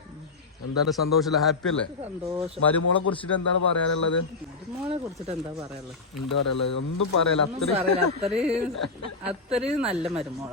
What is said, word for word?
എന്താണ് സന്തോഷല്ലേ, ഹാപ്പി അല്ലേ? മരുമോളെ കുറിച്ചിട്ട് എന്താണ് പറയാനുള്ളത്? മരുമോളെ കുറിച്ചിട്ട് എന്താ പറയാനുള്ളത്? എന്താ പറയാനുള്ളത്? ഒന്നും പറയല, അത്രയും അത്രയും നല്ല മരുമോള.